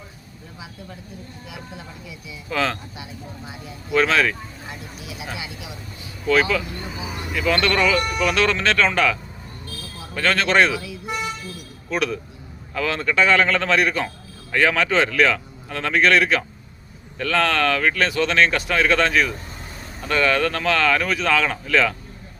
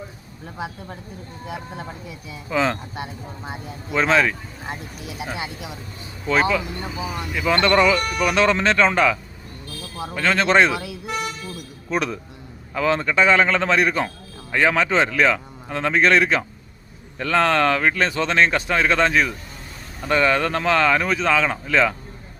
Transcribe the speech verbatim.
பத்து படுத்து கருத்துல படுக்க வச்சேன். தலைக்கு ஒரு மாதிரி ஒரு மாதிரி அடிச்சு எல்லாத்தையும் அடிக்க வரும். ஓ இப்போ இப்போ வந்த பிறகு இப்போ வந்த பிறகு முன்னேற்றம் உண்டா? கொஞ்சம் கொஞ்சம் குறையுது கூடுது. அப்போ அந்த கெட்ட காலங்கள் இந்த மாதிரி இருக்கும். ஐயா மாற்றுவார் இல்லையா? அந்த நம்பிக்கையில் இருக்கும். எல்லா வீட்லேயும் சோதனையும் கஷ்டம் இருக்க தான் செய்யுது. அந்த அதை நம்ம அனுபவிச்சு தான் ஆகணும் இல்லையா?